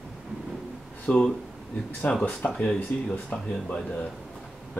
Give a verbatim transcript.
So it's kind of got stuck here. You see, it got stuck here by the